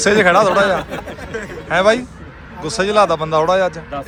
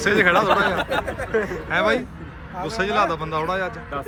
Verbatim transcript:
ਗੁੱਸੇ 'ਚ ਖੜਾ ਥੋੜਾ ਜਿਹਾ ਹੈ ਬਾਈ, ਗੁੱਸੇ 'ਚ ਲਾਦਾ ਬੰਦਾ ਥੋੜਾ ਜਿਹਾ ਅੱਜ।